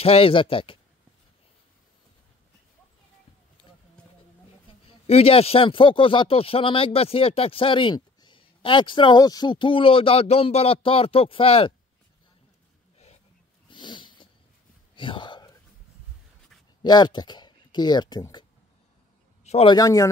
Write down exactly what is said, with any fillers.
helyzetek. Ügyesen, fokozatosan a megbeszéltek szerint. Extra hosszú túloldal dombalat tartok fel. Jó. Gyertek, kiértünk. És valahogy annyian